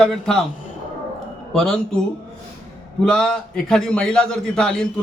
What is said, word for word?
वेळ थांब, परंतु तुला एखादी महिला जर तिथं आली